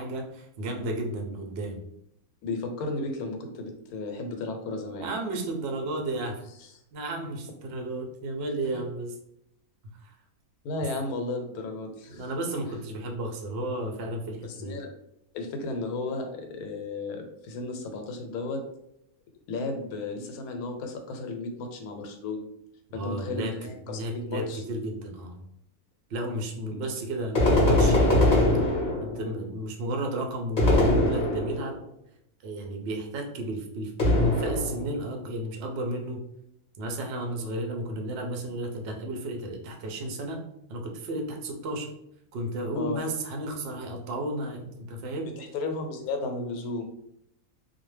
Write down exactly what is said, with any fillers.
حاجة جامدة جدًا قدّام. بيفكّرني بيك لمّا كنت بتحب تلعب كورة يا زمان. عم مش للدرجة دي يا عم، يا عم مش للدرجة دي، يا مال إيه يا عم بس. لا يا بس عم والله للدرجة دي. أنا بس ما كنتش باحب أخسر، هو فعلًا في الحتّة بس دي. هي الفكرة إن هو آآ في سِن السبعتاشر دوّة لعب لسه سامع إن هو كس كسر ال100 ماتش مع برشلونة، فأنت آه، متخيّل إن لعب ك لاعب كسر لعب 100 لعب ماتش؟ كتير جدًا آه. لأ ومش م بس كده ما بيلعبش أنت م مش مجرّد رقم و لأ ده بيلعب يعني بيحتك بالف بالف بالفئة السنية الأك يعني مش أكبر منّه، يعني مثلًا إحنا وإحنا صغيرين لمّا كنّا بنلعب مثلًا يقول لك أنت هتقابل فرقة تحت عشرين سَنة، أنا كنت في فرقة تحت ستاشر كنت أقول آه. بس هنخسر هيقطّعونا، أنت فاهم؟ بتحترمهم زيادة عن اللزوم.